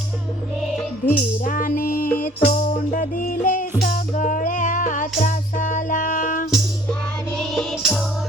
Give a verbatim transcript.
धीराने तोंड दिले सगळ्या त्रासाला.